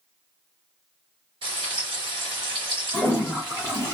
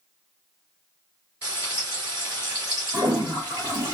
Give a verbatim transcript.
(no speech)